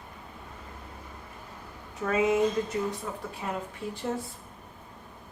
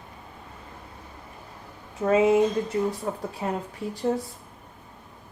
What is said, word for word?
Drain the juice of the can of peaches.